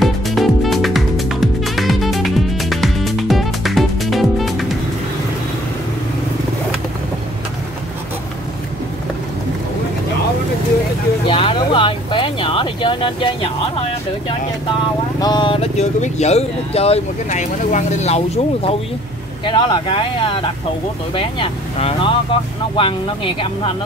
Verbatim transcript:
Dạ đúng rồi, bé nhỏ thì chơi nên chơi nhỏ thôi, đừng cho à. chơi to quá. Nó nó chưa có biết giữ, dạ. nó chơi mà cái này mà nó quăng lên lầu xuống thì thôi chứ. Cái đó là cái đặc thù của tụi bé nha. À. Nó có nó quăng, nó nghe cái âm thanh nó